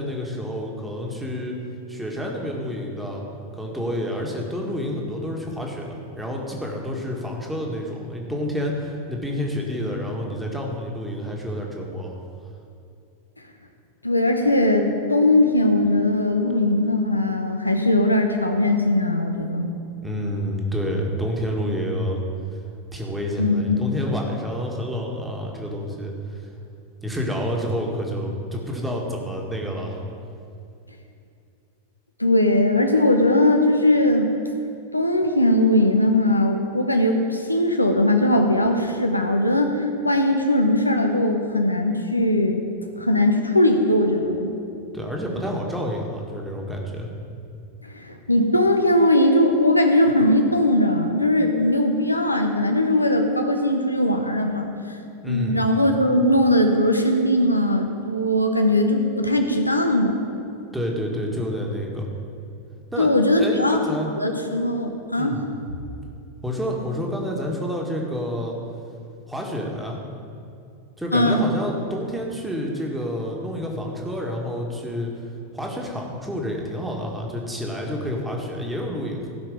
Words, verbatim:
那个时候可能去雪山那边露营的可能多一点，而且蹲露营很多都是去滑雪的，然后基本上都是房车的那种，冬天那冰天雪地的，然后你在帐篷里露营还是有点折磨。对，而且冬天我觉得露营的话还是有点儿挑战性啊，我觉得。嗯，对，冬天露营挺危险的，你冬嗯，天晚上很冷啊，这个东西你睡着了之后可就就不知道怎么那个了。对，而且我觉得就是冬天露营的话，我感觉新手的话最好不要试吧。我觉得万一出什么事儿了，就很难去很难去处理。我觉得对，而且不太好照应啊，就是这种感觉。你冬天露营就我感觉就很容易冻着，就是没有必要啊。你来就是为了高高兴兴出去玩儿的嘛，然后嗯，就弄得比如生病了，我感觉就不太值当。对对对，就有点那个。那就我觉得比哎，刚才较好的时候啊。嗯，我说我说刚才咱说到这个滑雪啊，就是感觉好嗯，像冬天去这个弄一个房车，然后去滑雪场住着也挺好的哈，就起来就可以滑雪，也有露营。